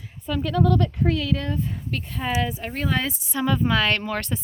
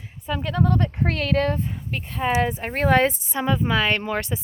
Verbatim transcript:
So I'm getting a little bit creative because I realized some of my more